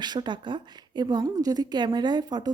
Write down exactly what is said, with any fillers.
একশো টাকা এবং যদি ক্যামেরায় ফটো